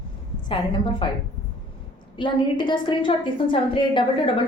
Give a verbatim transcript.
Sari number five. ఇలా నీట్గా screen shot తీసుకుని seven three eight double two double